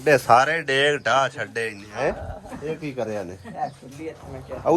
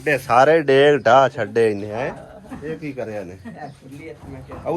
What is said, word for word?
ਬੇ ਸਾਰੇ ਡੇਗ ਢਾ ਛੱਡੇ ਇਹਨੇ ਹੈ ਇਹ ਕੀ ਕਰਿਆ ਨੇ